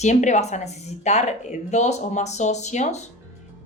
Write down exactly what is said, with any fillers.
siempre vas a necesitar eh, dos o más socios